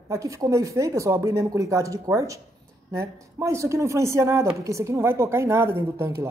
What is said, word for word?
Aqui ficou meio feio, pessoal, abri mesmo com o alicate de corte, né? Mas isso aqui não influencia nada, porque isso aqui não vai tocar em nada dentro do tanque lá.